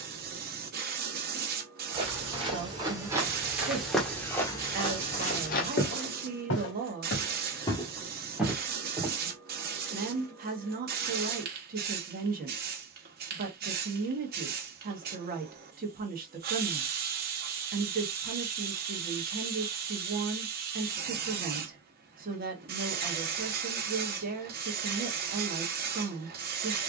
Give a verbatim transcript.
Well, as far as I can see the law, man has not the right to take vengeance, but the community has the right to punish the criminal. And this punishment is intended to warn and to prevent, so that no other person will dare to commit a like crime.